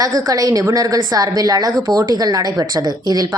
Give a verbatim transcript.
அழகு கலை நிபுணர்கள் சார்பில் அழகு போட்டிகள் நடைபெற்றது. இதில்